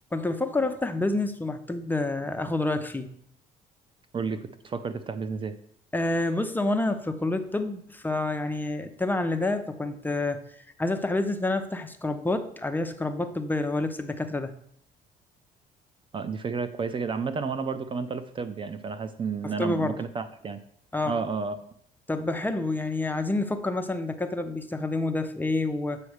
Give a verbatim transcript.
كنت بفكر افتح بيزنس ومحتاج اخد رايك فيه. قول لي كنت بتفكر تفتح بيزنس ايه؟ أه بص، هو انا في كليه طب، فيعني تبعا لده فكنت آه، عايز افتح بيزنس ان انا افتح سكرابات، ابيع سكرابات طبيه اللي هو لبس الدكاتره ده. اه دي فكره كويسه جدا عامه، وانا برضو كمان طالب في طب يعني، فانا حاسس ان في انا طب ممكن برضه. اساعدك يعني. اه اه. اه. طب حلو، يعني عايزين نفكر مثلا الدكاتره بيستخدموا ده في ايه،